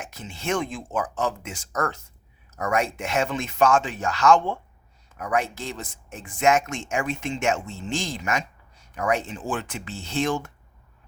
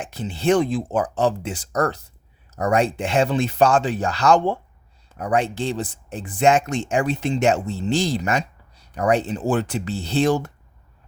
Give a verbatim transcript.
that can heal you are of this earth. All right. The Heavenly Father, Yahweh, all right, gave us exactly everything that we need, man. All right. In order to be healed,